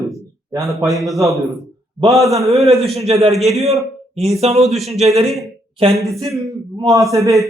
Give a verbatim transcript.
Yani payımızı alıyoruz. Bazen öyle düşünceler geliyor. İnsan o düşünceleri kendisi muhasebe